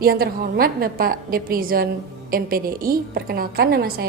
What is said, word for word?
Yang terhormat Bapak Deprison M P D I, perkenalkan nama saya